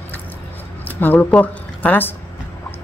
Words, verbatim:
Maglupur, panas.